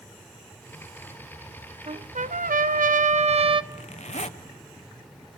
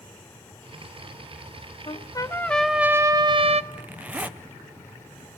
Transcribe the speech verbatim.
(no speech)